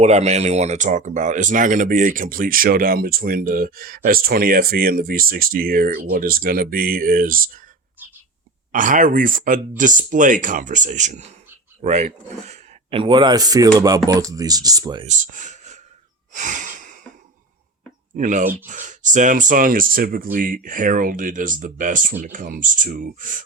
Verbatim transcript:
what I mainly want to talk about. It's not going to be a complete showdown between the S twenty F E and the V sixty here. What it's going to be is a high ref- a display conversation, right? And what I feel about both of these displays. You know, Samsung is typically heralded as the best when it comes to